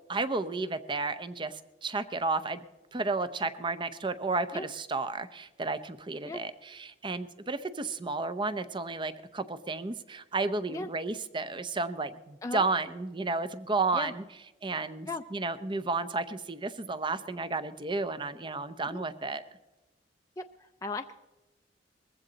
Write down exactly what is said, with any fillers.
I will leave it there and just check it off. I put a little check mark next to it, or I put a Yep. star that I completed Yep. it. And but if it's a smaller one that's only like a couple things, I will Yeah. erase those. So I'm like Uh-huh. done, you know, it's Yeah. gone and, Yeah. you know, move on so I can see this is the last thing I got to do and I, you know, I'm done Mhm. with it. Yep. I like